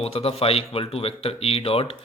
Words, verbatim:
होता था phi equal to vector E dot